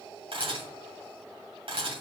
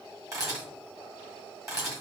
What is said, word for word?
(no speech)